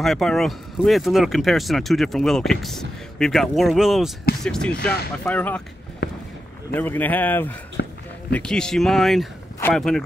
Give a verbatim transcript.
Hi Pyro, we had a little comparison on two different willow cakes. We've got War Willows sixteen shot by Firehawk, and then we're gonna have Nikishi Mine five hundred